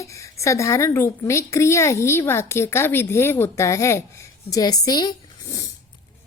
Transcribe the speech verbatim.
साधारण रूप में क्रिया ही वाक्य का विधेय होता है। जैसे